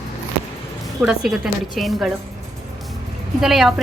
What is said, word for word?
ಕೂಡ ಸಿಗುತ್ತೆ ನೋಡಿ ಚೈನ್ಗಳು. ಇದೆಲ್ಲ ಯಾವ